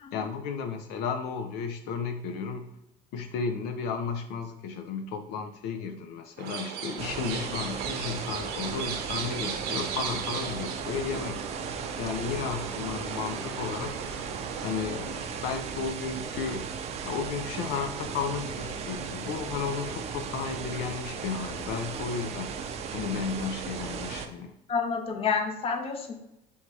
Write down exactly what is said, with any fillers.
Yani bugün de mesela ne oluyor? İşte örnek veriyorum. Müşteriyle bir anlaşmazlık yaşadım. Bir toplantıya girdim mesela. İşte işin şu an için iki saat sonra üç tane gösteriyor. Para para mı gösteriyor? Yemek. Yani yine aslında mantık olarak hani belki o günkü o günkü şey hayatta kalmak istiyor. Bu hani onun çok çok daha indirgenmiş bir hali. Belki o yüzden hani benzer şeyler yaşanıyor. Anladım. Yani sen diyorsun